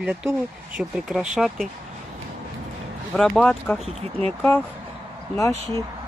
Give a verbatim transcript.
для того, щоб прикрашати в рабатках і квітниках наші